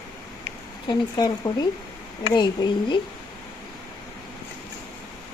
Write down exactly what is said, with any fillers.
శనక్కాయల పొడి రెడీ అయిపోయింది.